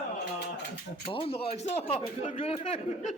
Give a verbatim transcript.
Oo, nakaisa. Ang galing.